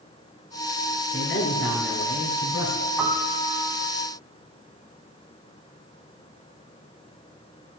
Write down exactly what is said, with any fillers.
They then found their way to Brussels.